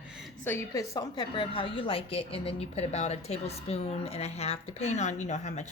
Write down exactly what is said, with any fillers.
So you put salt and pepper of how you like it, and then you put about a tablespoon and a half, depending on, you know, how much